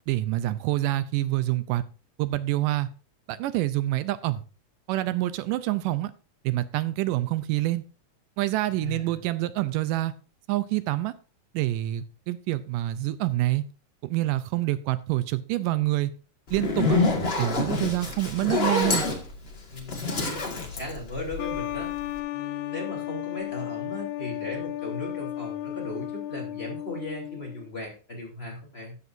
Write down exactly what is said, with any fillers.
Để mà giảm khô da khi vừa dùng quạt vừa bật điều hòa, bạn có thể dùng máy tạo ẩm hoặc là đặt một chậu nước trong phòng á, để mà tăng cái độ ẩm không khí lên. Ngoài ra thì nên bôi kem dưỡng ẩm cho da sau khi tắm á, để cái việc mà giữ ẩm này, cũng như là không để quạt thổi trực tiếp vào người liên tục á, để giữ cho da không bị mất nước nhanh nha. Khá là mới đối với mình đó. Nếu mà không có máy tạo ẩm á, thì để một chậu nước trong phòng nó có đủ giúp làm giảm khô da khi mà dùng quạt và điều hòa không bạn?